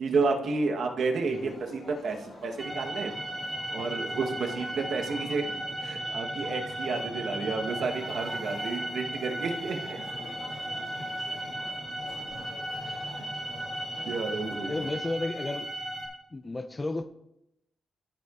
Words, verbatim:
ये जो आपकी आप गए थे एटीएम मशीन में पैसे पैसे निकालने और उस मशीन में पैसे की जगह आपकी एक्स की आदत दिला दी, आपने सारी बाहर निकाल दी प्रिंट करके। मैं सोच रहा था कि अगर मच्छरों को